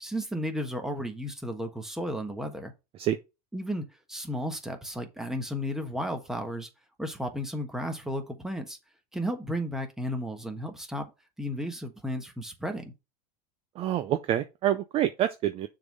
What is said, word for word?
since the natives are already used to the local soil and the weather. I see. Even small steps like adding some native wildflowers or swapping some grass for local plants can help bring back animals and help stop the invasive plants from spreading. Oh, okay. All right. Well, great. That's good news.